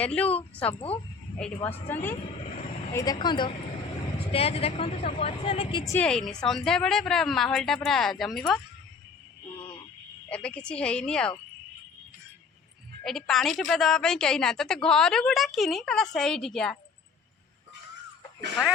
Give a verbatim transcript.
हेलु सबू ये बस देखो स्टेज देखो सब अच्छे किसी है संध्या बेले पूरा माहौलटा पूरा जमीब एबे किसी है ये पानी ठुपे दवाई कहीं ना तो घर को डाकिनी कहला से